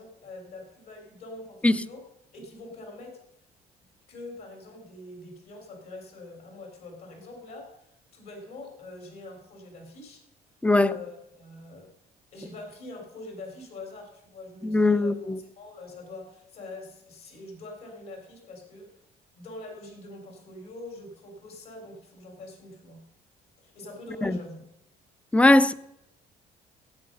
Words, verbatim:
euh, de la plus-value dans mon portfolio oui. et qui vont permettre que, par exemple, des, des clients s'intéressent à moi. Tu vois, par exemple, là, tout bêtement, euh, j'ai un projet d'affiche. Ouais. Euh, euh, j'ai pas pris un projet d'affiche au hasard, tu vois. Je me dis, mmh. euh, forcément, euh, ça doit, ça, je dois faire une affiche parce que dans la logique de mon portfolio, je propose ça, donc il faut que j'en fasse une, tu vois. Et c'est un peu dommage, j'avoue. Ouais,